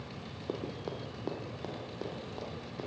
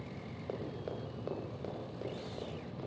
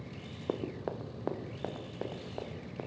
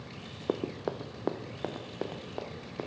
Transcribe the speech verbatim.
(no speech)